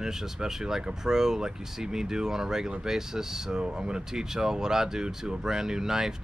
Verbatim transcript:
especially like a pro like you see me do on a regular basis. So I'm going to teach y'all what I do to a brand new knife.